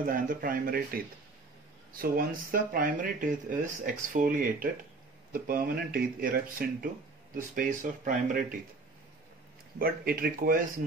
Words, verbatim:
than the primary teeth. So once the primary teeth is exfoliated, the permanent teeth erupts into the space of primary teeth. But it requires